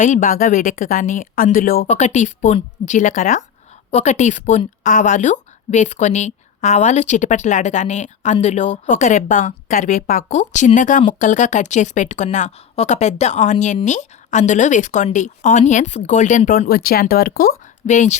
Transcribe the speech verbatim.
Oil బాగా వేడెక్కగానే అందులో ఒక టీ స్పూన్ జీలకర్ర, ఒక టీ స్పూన్ ఆవాలు వేసుకొని ఆవాలు చిటపటలాడగానే అందులో ఒక రెబ్బ కరివేపాకు, చిన్నగా ముక్కలుగా కట్ చేసి పెట్టుకున్న ఒక పెద్ద ఆనియన్ని అందులో వేసుకోండి. ఆనియన్స్ గోల్డెన్ బ్రౌన్ వచ్చేంత వరకు వేయించుకోండి.